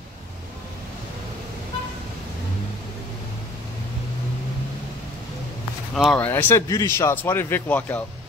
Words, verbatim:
All right, I said beauty shots. Why did Vic walk out?